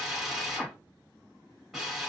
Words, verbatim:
(no speech)